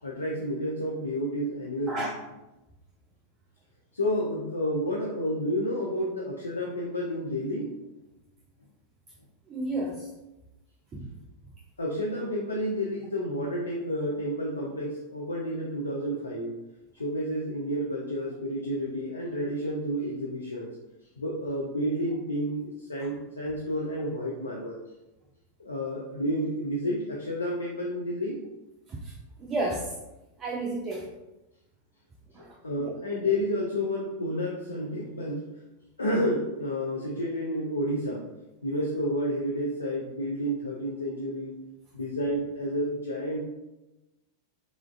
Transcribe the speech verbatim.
attracts millions of devotees annually. So, uh, what uh, do you know about the Akshardham temple in Delhi? Yes. Akshardham temple in Delhi is a modern tem- uh, temple complex opened in the two thousand five, showcases Indian culture, spirituality, and tradition through exhibitions. Bu- uh, built in pink sand, sandstone and white marble. Uh, do you vi- visit Akshardham temple in Delhi? Yes, I visited. Uh, and there is also one Konark Sun temple uh, situated in Odisha, UNESCO World Heritage Site built in thirteenth century, designed as a giant